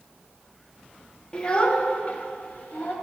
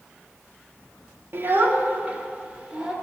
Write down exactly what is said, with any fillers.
Hello?